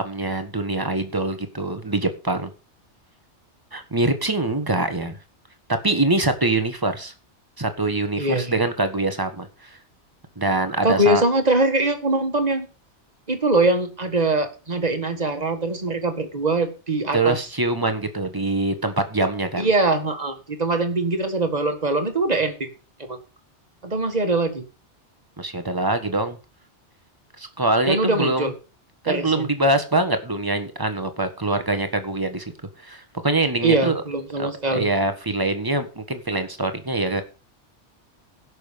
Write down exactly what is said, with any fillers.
dalamnya dunia idol gitu di Jepang. Mirip sih enggak ya. Tapi ini satu universe. Satu Iya universe sih. dengan Kaguya-sama. Dan ada Kaguya salah sama terakhir kayaknya aku nonton yang itu loh yang ada ngadain acara terus mereka berdua di terus atas. ciuman gitu di tempat jamnya kan. Iya, heeh, di tempat yang tinggi terus ada balon-balon itu udah ending emang. Atau masih ada lagi? Masih ada lagi dong. Soalnya Dan itu udah belum muncul kan belum versi. dibahas banget dunia anu apa keluarganya Kaguya di situ. Pokoknya endingnya Iya, tuh belum sama eh, sekali. ya villainnya mungkin villain story-nya ya